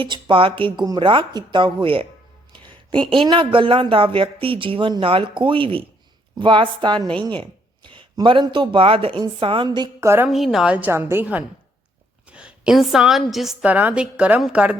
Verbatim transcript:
ਵਿੱਚ ਪਾ ਕੇ ਗੁੰਮਰਾਹ ਕੀਤਾ ਹੋਇਆ ਤੇ ਇਹਨਾਂ ਗੱਲਾਂ ਦਾ ਵਿਅਕਤੀ ਜੀਵਨ ਨਾਲ ਕੋਈ ਵੀ ਵਾਸਤਾ ਨਹੀਂ ਹੈ। ਮਰਨ ਤੋਂ ਬਾਅਦ ਇਨਸਾਨ ਦੇ ਕਰਮ ਹੀ ਨਾਲ ਜਾਂਦੇ ਹਨ। ਇਨਸਾਨ ਜਿਸ ਤਰ੍ਹਾਂ ਦੇ ਕਰਮ ਕਰਦਾ